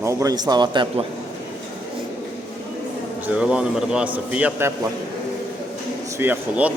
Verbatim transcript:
У Броніслава тепла. Джерело номер два Софія тепла. Софія холодна.